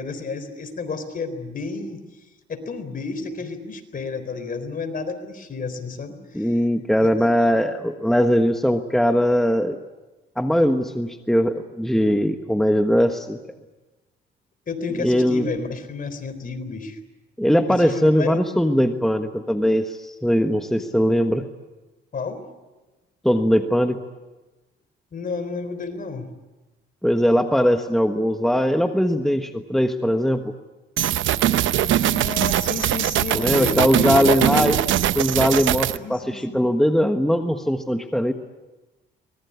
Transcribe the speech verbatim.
Assim, esse negócio que é bem. É tão besta que a gente não espera, tá ligado? Não é nada clichê, assim, sabe? Sim, cara, mas Leslie Nielsen é um cara. A maioria dos filmes de, terror- de comédia não é assim, cara. Eu tenho que assistir, Ele, velho. Mais filme assim antigo, bicho. ele Esses apareceu filmes, em vários né? Todo Mundo em Pânico também, se- não sei se você lembra. Qual? Todo Mundo em Pânico. Não, não lembro dele, não. Pois é, ele aparece em alguns lá. Ele é o presidente no três, por exemplo. Sim, sim, sim, eu Lembra que tá os lembro. aliens lá, e os aliens mostram que Sim, pra sim, assistir sim. pelo dedo, não, não somos tão diferentes.